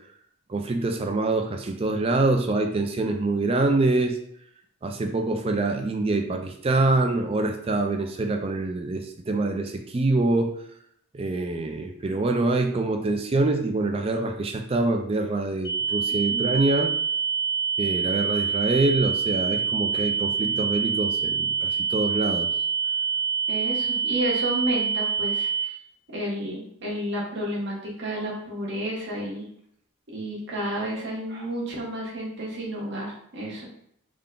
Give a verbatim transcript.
conflictos armados casi todos lados o hay tensiones muy grandes. Hace poco fue la India y Pakistán, ahora está Venezuela con el, el tema del Esequibo, eh, pero bueno, hay como tensiones y bueno, las guerras que ya estaban, guerra de Rusia y Ucrania, eh, la guerra de Israel, o sea, es como que hay conflictos bélicos en casi todos lados. Eso, y eso aumenta pues el, el- la problemática de la pobreza y, y cada vez hay mucha más gente sin hogar. Eso.